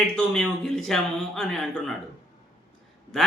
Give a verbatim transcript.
తో మేము గెలిచాము అని అంటున్నాడు.